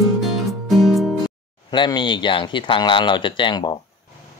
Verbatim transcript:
และมีอีกอย่างที่ทางร้านเราจะแจ้งบอก